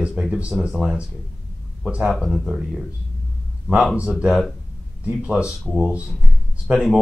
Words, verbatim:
As magnificent as the landscape. What's happened in thirty years? Mountains of debt, D plus schools, spending more